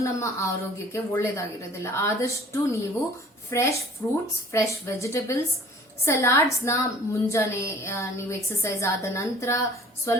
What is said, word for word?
ನಮ್ಮ ಆರೋಗ್ಯಕ್ಕೆ ಒಳ್ಳೇದಾಗಿರೋದಿಲ್ಲ. ಆದಷ್ಟು ನೀವು fresh fruits, fresh vegetables, salads ನ ಮುಂಜಾನೆ ನೀವು ಎಕ್ಸರ್ಸೈಸ್ ಆದ ನಂತರ ಸ್ವಲ್ಪ